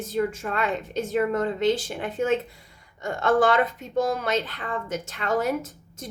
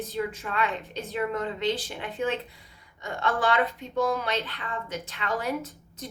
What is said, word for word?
is your drive, is your motivation. I feel like a lot of people might have the talent to